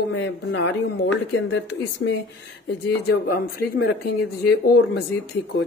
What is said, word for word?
तो मैं बना रही हूँ मोल्ड के अंदर, तो इसमें ये जब हम फ्रिज में रखेंगे तो ये और मजीद थिक हो